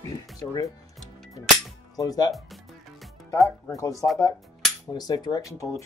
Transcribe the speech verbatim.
So we're good. We're going to close that back. We're going to close the slide back. We're in a safe direction. Pull the